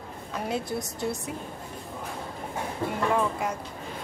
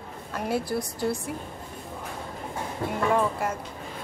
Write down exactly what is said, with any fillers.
అన్నీ చూసి చూసి ఇందులో ఒక